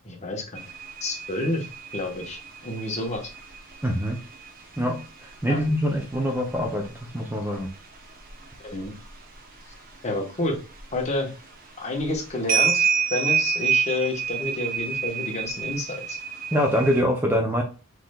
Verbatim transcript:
ich weiß gar nicht, zwölf, glaube ich. Irgendwie sowas. Mhm. Ja. Ne, die sind schon echt wunderbar verarbeitet, das muss man sagen. Mhm. Ja, aber cool. Heute einiges gelernt, Dennis. Ich, äh, ich danke dir auf jeden Fall für die ganzen Insights. Ja, danke dir auch für deine Meinung.